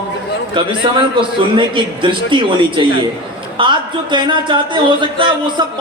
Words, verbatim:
कवि सम्मेलन को सुनने की दृष्टि होनी चाहिए। आज जो कहना चाहते हो सकता है वो सब